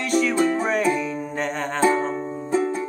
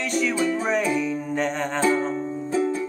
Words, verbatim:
wish it would rain down.